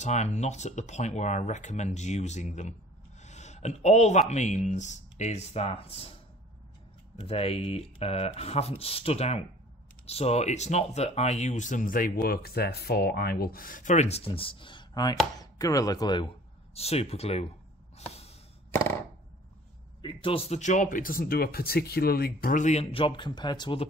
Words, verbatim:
I'm not at the point where I recommend using them. And all that means is that they uh, haven't stood out. So it's not that I use them, they work, therefore I will. For instance, right, Gorilla Glue, Super Glue. It does the job. It doesn't do a particularly brilliant job compared to other